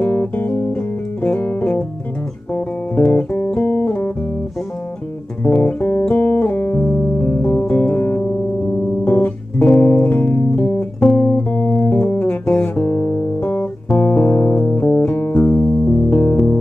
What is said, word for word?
(no speech)